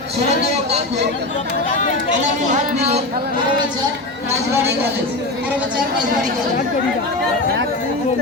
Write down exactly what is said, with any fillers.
সুরেন্দ্র কাকু এনামুল হক মিলন বড়বাজার রাজবাড়ী কলেজ বড়বাজার রাজবাড়ী কলেজ